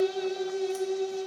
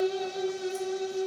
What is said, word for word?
(no speech)